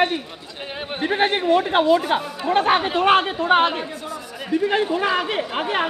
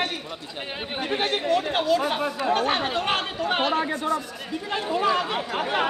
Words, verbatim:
Deepika ji vote का vote का थोड़ा सा आगे थोड़ा आगे थोड़ा आगे दीपिका जी थोड़ा आगे आगे